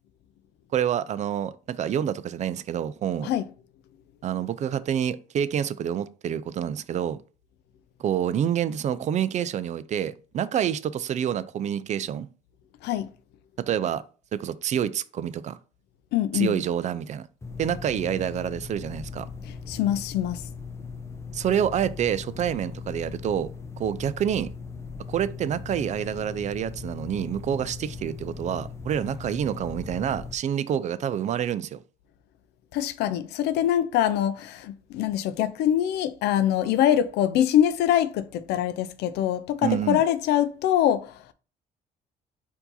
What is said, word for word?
これは、あの、なんか読んだとかじゃないんですけど、本を。はい。あの、僕が勝手に経験則で思ってることなんですけど、こう、人間ってそのコミュニケーションにおいて、仲いい人とするようなコミュニケーション。はい。例えば、それこそ強いツッコミとか、うんうん。強い冗談みたいな。で、仲いい間柄でするじゃないですか。しますします。それをあえて初対面とかでやると、こう逆に、これって仲いい間柄でやるやつなのに、向こうがしてきてるってことは、俺ら仲いいのかもみたいな心理効果が多分生まれるんですよ。確かに。それでなんかあの、なんでしょう、逆に、あの、いわゆるこうビジネスライクって言ったらあれですけど、とかで来らうんれちゃうと、